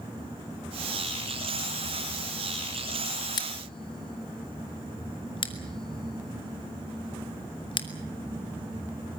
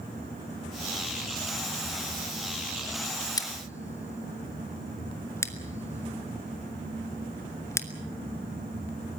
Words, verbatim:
(no speech)